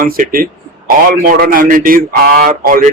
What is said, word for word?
City. All modern amenities are already